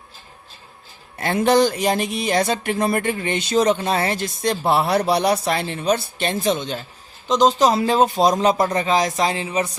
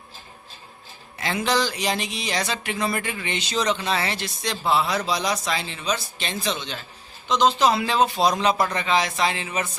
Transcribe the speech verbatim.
Angle यानी कि ऐसा ट्रिग्नोमेट्रिक रेशियो रखना है जिससे बाहर वाला साइन इनवर्स कैंसिल हो जाए। तो दोस्तों हमने वो फॉर्मूला पढ़ रखा है, साइन इनवर्स